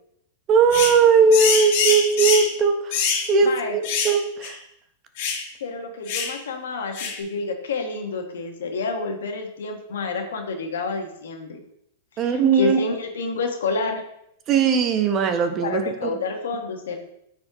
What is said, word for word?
Ay, sí es cierto, sí es Mae, cierto. pero lo que yo más amaba, así que yo diga, qué lindo que desearía volver el tiempo, ma, era cuando llegaba diciembre, y Ujú. hacían el bingo escolar Sí, mae, los para bingos. recaudar fondos.